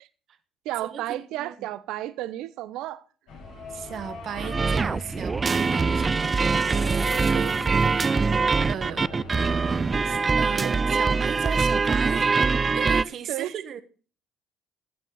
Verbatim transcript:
小白加小白等于什么？小白加小白呃呃，小白加小白，有没有提示？